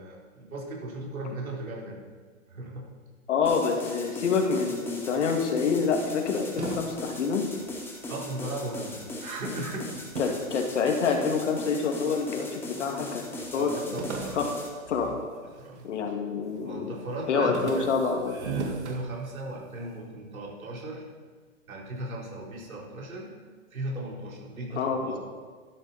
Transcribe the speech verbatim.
الباسكت واشوط الكوره من حته وترجع لي تاني. اه بس سيبك من من تمانية وتسعين، لا فاكر ألفين وخمسة تحديدا. اه كنت بلعب ولا كانت كانت ساعتها ألفين وخمسة دي تعتبر الجرافيك بتاعها كانت تعتبر طفرة يعني. منتفرات هي ألفين وسبعة ألفين وخمسة وألفين وتلتاشر، يعني فيفا خمسة وبيس تلتاشر، فيفا تمنتاشر دي اه